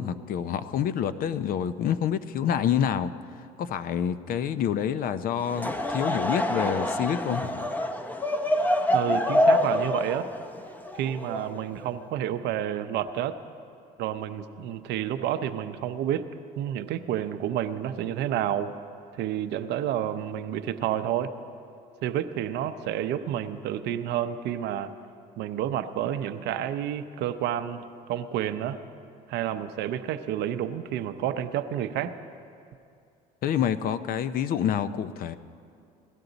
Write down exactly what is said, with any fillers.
Ờ, kiểu, họ không biết luật ấy, rồi cũng không biết khiếu nại như nào. Có phải cái điều đấy là do thiếu hiểu biết về civic không? Ừ, chính xác là như vậy á. Khi mà mình không có hiểu về luật á, rồi mình thì lúc đó thì mình không có biết những cái quyền của mình nó sẽ như thế nào, thì dẫn tới là mình bị thiệt thòi thôi. Civic thì nó sẽ giúp mình tự tin hơn khi mà mình đối mặt với những cái cơ quan công quyền á, hay là mình sẽ biết cách xử lý đúng khi mà có tranh chấp với người khác. Thế thì mày có cái ví dụ nào cụ thể